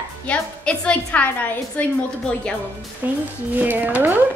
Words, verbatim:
Yep, it's like tie-dye. It's like multiple yellows. Thank you.